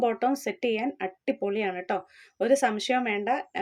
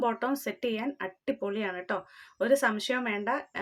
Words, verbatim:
Bottom set ചെയ്യാൻ അടിപൊളിയാണ് കേട്ടോ, ഒരു സംശയവും വേണ്ട.